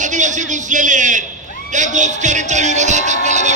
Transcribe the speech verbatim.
आदिवासी घुसलेले आहेत. त्या घुसखोरीच्या विरोधात आपल्याला